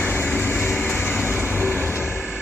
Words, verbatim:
(no speech)